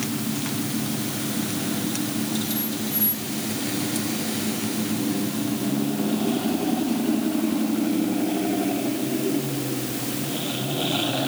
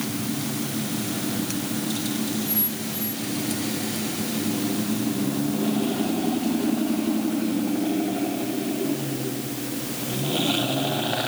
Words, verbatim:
(no speech)